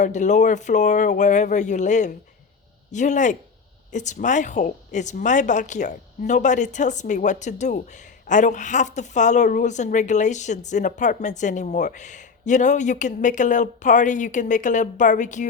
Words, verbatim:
or the lower floor, or wherever you live, you're like, it's my home, it's my backyard. Nobody tells me what to do. I don't have to follow rules and regulations in apartments anymore. You know, you can make a little party, you can make a little barbecue,